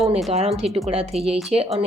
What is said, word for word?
ને તો આરામથી ટુકડા થઈ જાય છે અને